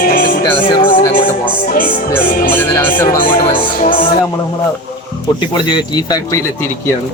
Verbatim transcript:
കൂട്ടി അഗസ്ത്യ റോഡത്തിന് അങ്ങോട്ട് പോകണം. നമുക്ക് ഇതിൽ അഗസ്ത്യ റോഡ് അങ്ങോട്ട് പോയി നോക്കാം. അങ്ങനെ നമ്മൾ നമ്മളെ പൊട്ടിപ്പൊളിച്ച് ടീ ഫാക്ടറിയിൽ എത്തിയിരിക്കുകയാണ്.